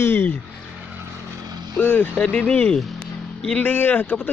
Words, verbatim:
Ih, uh, ada ni. Gila ke? Kapal